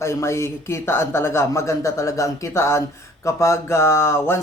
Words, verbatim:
tayo may kitaan talaga. Maganda talaga ang kitaan kapag uh, once